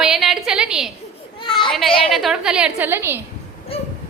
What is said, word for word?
என்ன அடிச்சல நீ என்ன என்ன தொடப்பத்தாலே அடிச்சல நீ